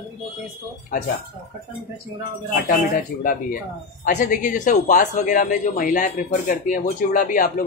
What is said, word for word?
बोलते हैं इसको। अच्छा, खट्टा मीठा चिवड़ा वगैरह, खट्टा मीठा चिवड़ा भी है। अच्छा, देखिए जैसे उपवास वगैरह में जो महिलाएं प्रेफर करती हैं वो चिवड़ा भी आप लोग